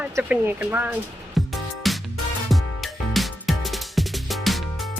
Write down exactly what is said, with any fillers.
จะเป็นยังไงกันบ้าง